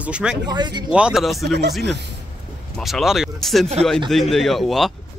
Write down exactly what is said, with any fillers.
So schmecken. Wow, da ist eine Limousine. Maschallah, Digga. Was ist denn für ein Ding, Digga? Oha.